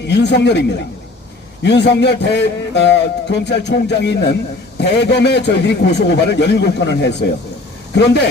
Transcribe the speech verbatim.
윤석열입니다. 윤석열 대, 어, 검찰총장이 있는 대검에 저희들이 고소고발을 열일곱 건을 했어요. 그런데